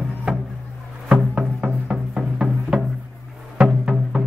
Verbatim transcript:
(no speech)